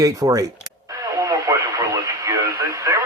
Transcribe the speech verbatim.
eight four eight. One more question before I let you go.